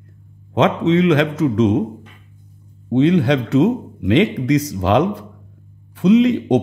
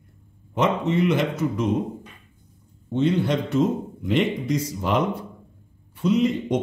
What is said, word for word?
What we will have to do, we will have to make this valve fully open.